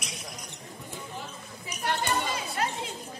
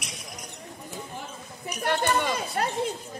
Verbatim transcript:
Vas-y.